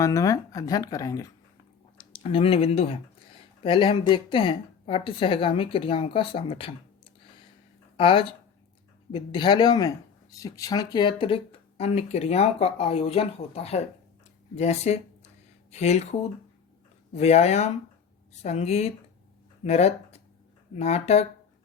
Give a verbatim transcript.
संबंध में अध्ययन करेंगे। निम्न बिंदु है। पहले हम देखते हैं पाठ्य सहगामी क्रियाओं का संगठन। आज विद्यालयों में शिक्षण के अतिरिक्त अन्य क्रियाओं का आयोजन होता है, जैसे खेलकूद, व्यायाम, संगीत, नृत्य, नाटक,